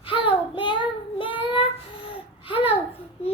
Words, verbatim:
Hello, Mela, Mela. Hello.